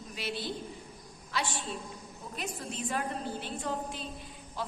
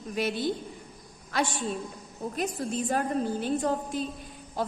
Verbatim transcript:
very ashamed. Okay, so these are the meanings of the of